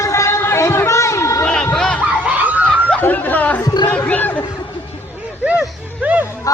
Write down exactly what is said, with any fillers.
Wala ba?